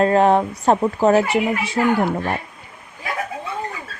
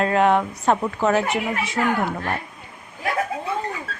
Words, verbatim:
Support করার জন্য ভীষণ ধন্যবাদ।